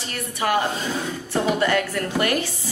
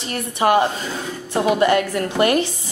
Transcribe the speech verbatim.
Use the top to hold the eggs in place.